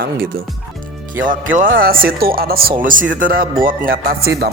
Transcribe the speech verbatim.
gitu. Kira-kira situ ada solusi tidak buat ngatasi dampak